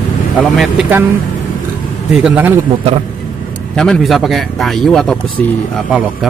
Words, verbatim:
Kalau Matic kan dikencangkan ikut muter. Saya main bisa pakai kayu atau besi apa logam.